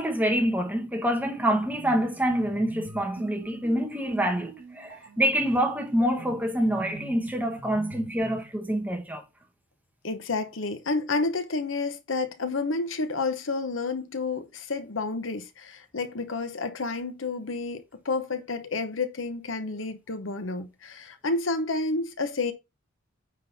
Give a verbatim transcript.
is very important because when companies understand women's responsibility, women feel valued. They can work with more focus and loyalty instead of constant fear of losing their job. Exactly. And another thing is that a woman should also learn to set boundaries, like because uh, trying to be perfect at everything can lead to burnout. And sometimes a saying